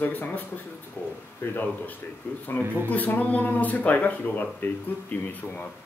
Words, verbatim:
佐々木さんが少しずつこうフェードアウトしていく、その曲そのものの世界が広がっていくっていう印象があって。